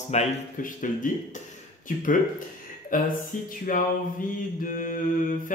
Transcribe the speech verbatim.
smile que je te le dis. Tu peux. Euh, si tu as envie de faire